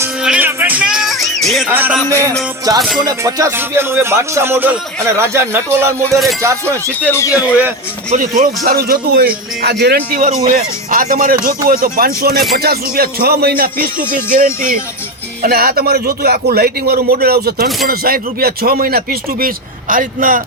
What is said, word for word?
ચારસો ને પચાસ રૂપિયાનું એ બાદશાહ મોડલ અને રાજા નટવરલાલ મોડલ એ ચારસો ને સિત્તેર રૂપિયાનું હોય. પછી થોડુંક સારું જોતું હોય આ ગેરંટી વાળું હોય. આ તમારે જોતું હોય તો પાંચસો ને પચાસ રૂપિયા છ મહિના પીસ ટુ પીસ ગેરંટી. અને આ તમારે જોતું હોય આખું લાઇટિંગ વાળું મોડલ આવશે ત્રણસો ને સાઠ રૂપિયા છ મહિના પીસ ટુ પીસ. આ રીતના